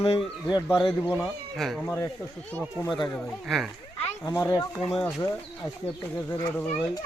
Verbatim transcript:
আমি রেট বাড়িয়ে দিব না, আমার রেটটা সবসময় কমে থাকে ভাই। হ্যাঁ, আমার রেট কমে আছে, আজকে প্যাকেজের রেট হবে ভাই